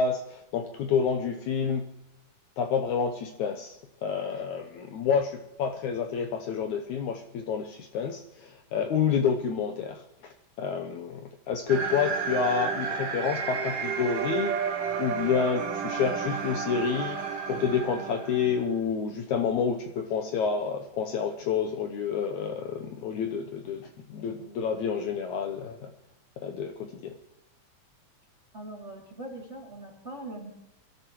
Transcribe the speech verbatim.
Donc tout au long du film, t'as pas vraiment de suspense. Euh, moi, je suis pas très attiré par ce genre de film. Moi, je suis plus dans le suspense euh, ou les documentaires. Euh, est-ce que toi, tu as une préférence par catégorie ou bien tu cherches juste une série pour te décontracter ou juste un moment où tu peux penser à, penser à autre chose au lieu, euh, au lieu de, de, de, de, de la vie en général euh, de quotidienne? Alors, euh, tu vois, déjà, on n'a pas le